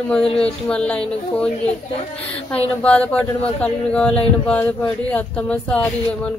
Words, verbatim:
మొదలుపెట్టి మళ్ళీ ఆయనకు ఫోన్ చేస్తే ఆయన బాధపడ్డాడు, మా కళ్ళు కావాలి. ఆయన బాధపడి అత్తమ్మ సారీ ఏమనుకో